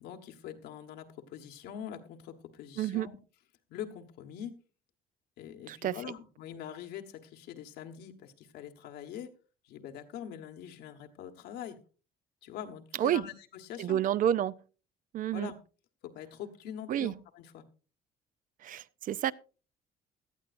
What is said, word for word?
Donc il faut être dans dans la proposition, la Mmh contre-proposition, mh. le compromis et et Tout puis à voilà. fait. Moi, il m'est arrivé de sacrifier des samedis parce qu'il fallait travailler. J'ai dit: «Bah d'accord, mais lundi, je viendrai pas au travail». Tu vois? Bon, tout est dans Oui, la c'est négociation. donnant-donnant. Mmh mh. Voilà, faut pas être obtus non plus, Oui. encore une fois. C'est ça